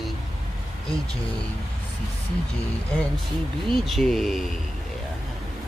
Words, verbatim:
A J, si C J, and si B J.